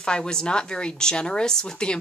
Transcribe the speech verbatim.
If I was not very generous with the